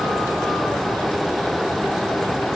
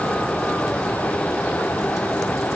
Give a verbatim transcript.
(no speech)